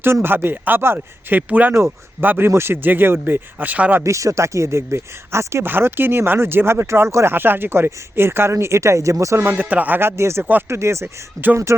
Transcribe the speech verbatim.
নতুনভাবে আবার সেই পুরানো বাবরি মসজিদ জেগে উঠবে আর সারা বিশ্ব তাকিয়ে দেখবে। আজকে ভারতকে নিয়ে মানুষ যেভাবে ট্রল করে, হাসাহাসি করে, এর কারণে এটাই যে মুসলমানদের তারা আঘাত দিয়েছে, কষ্ট দিয়েছে, যন্ত্রণা